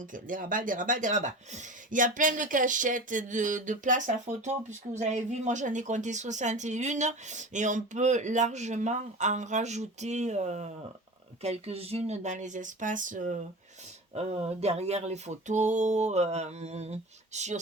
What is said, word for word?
les rabats, des rabats, des rabats. Il y a plein de cachettes, de, de places à photo, puisque vous avez vu, moi j'en ai compté soixante et un, et on peut largement en rajouter euh, quelques-unes dans les espaces euh, euh, derrière les photos, euh, sur